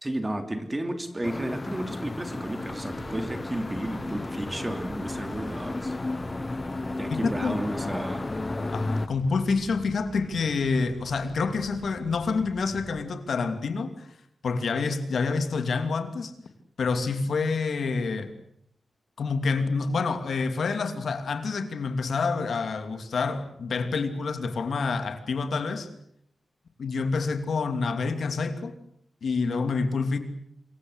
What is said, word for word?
Sí, no, tiene, tiene muchas, en general tiene muchas películas icónicas. O sea, te puedes ir a Kill Bill, Pulp Fiction, Reservoir Dogs, Jackie Fíjate, Brown, o sea. ah, con Pulp Fiction, fíjate que, o sea, creo que ese fue, no fue mi primer acercamiento a Tarantino, porque ya había, ya había visto Django antes, pero sí fue como que, no- bueno, eh, fue de las, o sea, antes de que me empezara a gustar ver películas de forma activa tal vez, yo empecé con American Psycho y luego me vi Pulp Fiction.